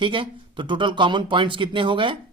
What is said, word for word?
ठीक है, तो टोटल कॉमन पॉइंट्स कितने हो गए,